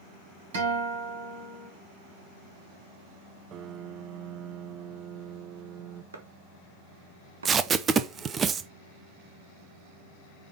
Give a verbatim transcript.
(no speech)